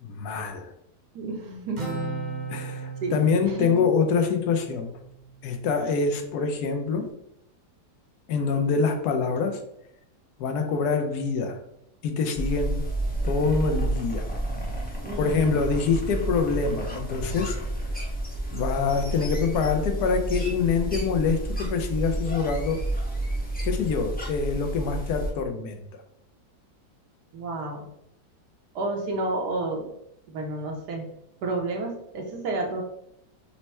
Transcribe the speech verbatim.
mal. Sí. También tengo otra situación. Esta es, por ejemplo, en donde las palabras van a cobrar vida y te siguen todo el día. Por ejemplo, dijiste problemas, entonces vas a tener que prepararte para que un ente molesto te persiga susurrando, qué sé yo, eh, lo que más te atormenta. Wow. O si no, o, bueno, no sé, problemas, eso sería todo